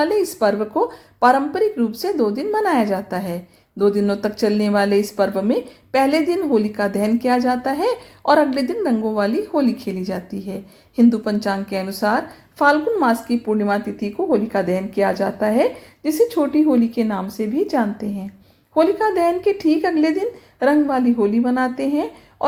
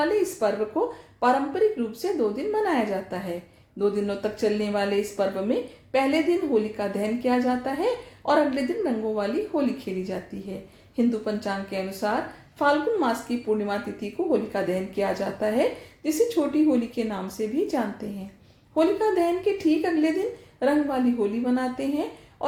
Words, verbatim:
वाले इस पर्व को पारंपरिक रूप से दो दिन मनाया जाता है। दो दिनों तक चलने वाले इस पर्व में पहले दिन होलिका दहन किया जाता है और अगले दिन रंगों वाली होली खेली जाती है। हिंदू पंचांग के अनुसार फाल्गुन मास की पूर्णिमा तिथि को होलिका दहन किया जाता है, जिसे छोटी होली के नाम से भी जानते हैं। होलिका दहन के ठीक अगले दिन रंग वाली होली मनाते हैं